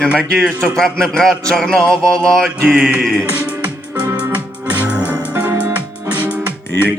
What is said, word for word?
Надіюсь, що трапне брат Чорного Володі.